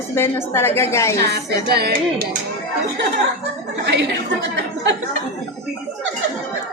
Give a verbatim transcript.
Venus talaga, guys. Happy birthday. Ayun ako matapos.